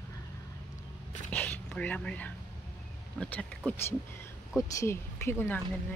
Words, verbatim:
에이, 몰라 몰라. 어차피 꽃이 꽃이 피고 나면은